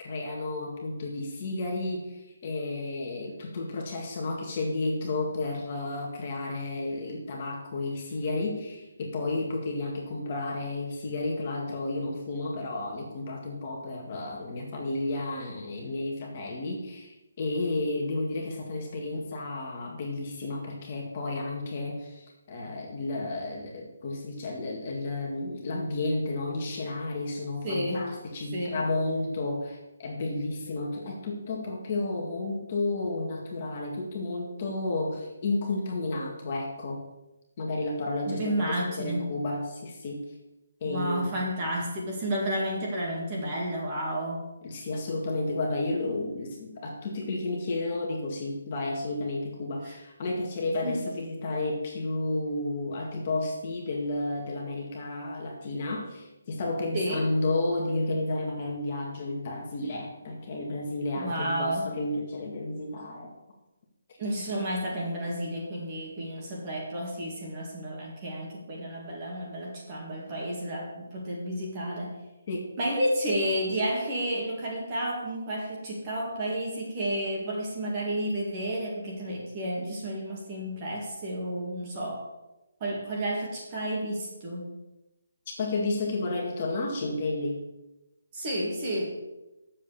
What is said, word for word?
creano appunto dei sigari e tutto il processo, no, che c'è dietro per uh, creare il tabacco e i sigari, e poi potevi anche comprare i sigari. Tra l'altro io non fumo, però ne ho comprato un po' per uh, la mia famiglia e i miei fratelli, e devo dire che è stata un'esperienza bellissima, perché poi anche eh, il, come si dice, il- il- l'ambiente, no? Gli scenari sono Sì, fantastici, il sì. tramonto è bellissimo, tu- è tutto proprio molto naturale, tutto molto incontaminato, ecco. Magari la parola giusta potrebbe essere Immagino. Cuba, sì, sì. Wow, E fantastico, sembra veramente, veramente bello, wow. sì, assolutamente. Guarda, io lo- a tutti quelli che mi chiedono dico sì, vai assolutamente Cuba. A me piacerebbe adesso visitare più altri posti del- dell'America Latina. E stavo Sì, pensando di organizzare magari un viaggio in Brasile, perché il Brasile è anche un posto che wow. mi piacerebbe visitare. Non ci sono mai stata in Brasile, quindi, quindi non saprei, però sì, sembra, sembra anche, anche quella una bella, una bella città, un bel paese da poter visitare. Ma Sì. invece di altre località o comunque altre città o paesi che vorresti magari rivedere perché te ne, ti, ti sono rimaste impresse o non so, quali, quali altre città hai visto? Città che ho visto che vorrei ritornarci, intendi? Sì, sì.